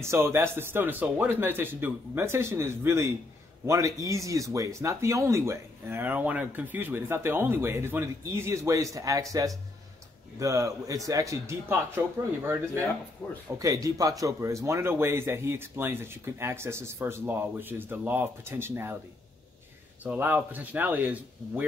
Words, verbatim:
So that's the stillness. So what does meditation do? Meditation is really one of the easiest ways, not the only way. And I don't want to confuse you with it. It's not the only way. It is one of the easiest ways to access the, it's actually Deepak Chopra. You ever heard of this man? Yeah, of course. Okay, Deepak Chopra is one of the ways that he explains that you can access his first law, which is the law of potentiality. So a law of potentiality is where